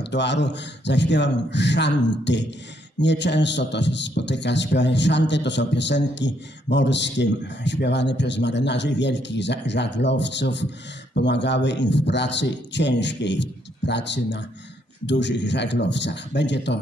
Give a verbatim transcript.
repertuaru zaśpiewam szanty. Nieczęsto to się spotyka śpiewanie. Szanty to są piosenki morskie, śpiewane przez marynarzy wielkich żaglowców. Pomagały im w pracy ciężkiej, w pracy na dużych żaglowcach. Będzie to